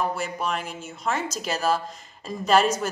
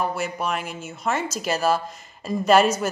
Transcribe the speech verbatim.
we're buying a new home together, and that is where